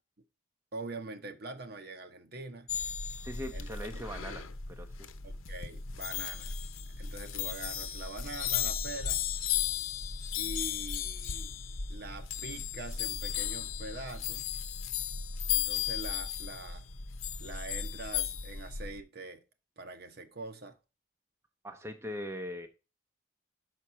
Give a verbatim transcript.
Obviamente hay plátano allá en Argentina. Sí, sí, se le dice Entonces, banana, pero sí. ok, banana. Entonces tú agarras la banana, la pela y la picas en pequeños pedazos. Entonces la, la, la entras en aceite para que se cosa. Aceite